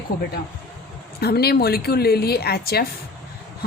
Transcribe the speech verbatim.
देखो बेटा, हमने मॉलिक्यूल ले लिए एच एफ,